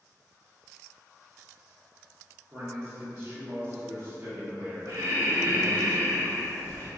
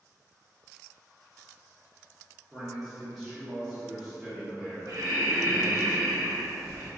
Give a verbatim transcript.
For instance, she loves to go steady away from the family.